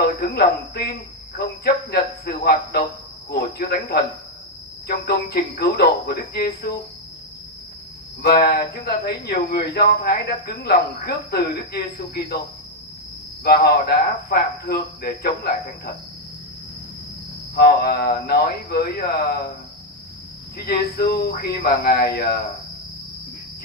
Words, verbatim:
Tội cứng lòng tin, không chấp nhận sự hoạt động của Chúa Thánh Thần trong công trình cứu độ của Đức Giêsu. Và chúng ta thấy nhiều người Do Thái đã cứng lòng khước từ Đức Giêsu Kitô và họ đã phạm thượng để chống lại Thánh Thần. Họ uh, nói với uh, Chúa Giêsu khi mà Ngài uh,